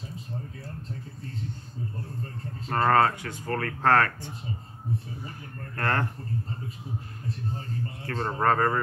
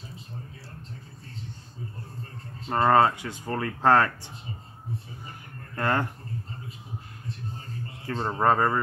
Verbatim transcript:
Alright, just fully packed. Yeah. Give it a rub everywhere.